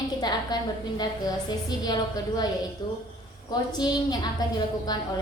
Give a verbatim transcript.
Kita akan berpindah ke sesi dialog kedua, yaitu coaching yang akan dilakukan oleh